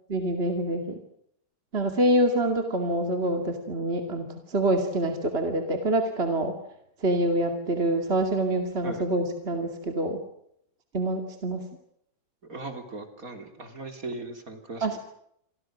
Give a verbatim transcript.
ぜひぜひぜひ。なんか声優さんとかもすごい私に、あの、すごい好きな人が出てて、クラピカの声優やってる沢城みゆきさんがすごい好きなんですけど、知ってま、知ってます？あ、僕わかんない。あんまり声優さん詳しあ、く。